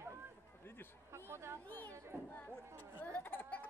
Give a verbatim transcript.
Видишь? Погода.